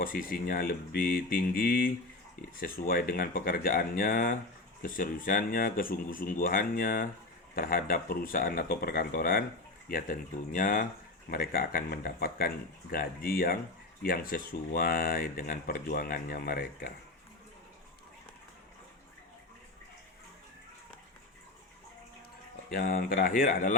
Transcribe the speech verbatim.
posisinya lebih tinggi sesuai dengan pekerjaannya, keseriusannya, kesungguh-sungguhannya terhadap perusahaan atau perkantoran, ya tentunya mereka akan mendapatkan gaji yang yang sesuai dengan perjuangannya mereka. Yang terakhir adalah